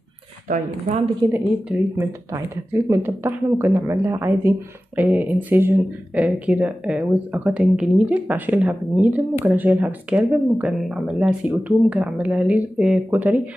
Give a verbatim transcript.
طيب بعد كده ايه التريتمنت بتاعتها؟ التريتمنت بتاعنا ممكن نعمل لها عادي انسيجن كده وذ كاتنج نيدل، اشيلها بالنيدل، ممكن اشيلها بسكالبل، ممكن اعمل لها سي او اتنين، ممكن اعمل لها كوتري،